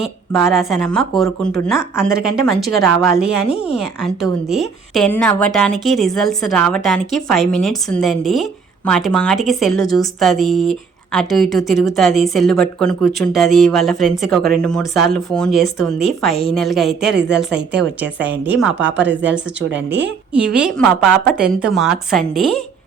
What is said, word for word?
బాగా రాశానమ్మా, కోరుకుంటున్నా అందరికంటే మంచిగా రావాలి అని అంటూ ఉంది. టెన్ అవ్వటానికి రిజల్ట్స్ రావటానికి ఫైవ్ మినిట్స్ ఉందండి. మాటి మాటికి సెల్లు చూస్తుంది, అటు ఇటు తిరుగుతుంది, సెల్లు పట్టుకొని కూర్చుంటుంది. వాళ్ళ ఫ్రెండ్స్కి ఒక రెండు మూడు సార్లు ఫోన్ చేస్తుంది. ఫైనల్గా అయితే రిజల్ట్స్ అయితే వచ్చేసాయండి. మా పాప రిజల్ట్స్ చూడండి, ఇవి మా పాప టెన్త్ మార్క్స్ అండి.